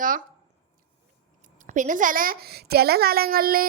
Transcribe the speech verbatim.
പിന്നെ ചില ചില സ്ഥലങ്ങളിൽ